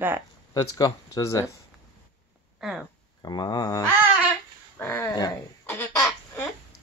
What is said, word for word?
Bet. Let's go, Joseph. Oh. Come on. Bye. Yeah.